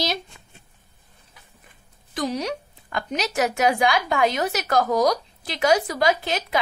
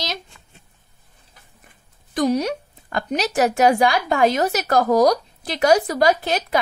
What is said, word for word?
तुम अपने चचाजाद भाइयों से कहो कि कल सुबह खेत